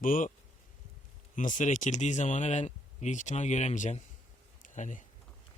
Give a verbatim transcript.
Bu mısır ekildiği zamana ben büyük ihtimal göremeyeceğim. Hani